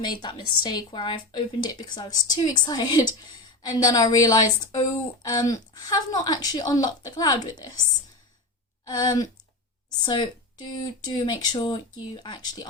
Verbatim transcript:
made that mistake where I've opened it because I was too excited, and then I realised, oh, um, have not actually unlocked the cloud with this. Um, so do do make sure you actually